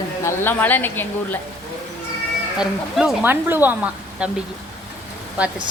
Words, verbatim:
நல்ல மழை இன்னைக்கு எங்கள் ஊரில். மண் புழுவாமா தம்பிக்கு பார்த்துச்சு.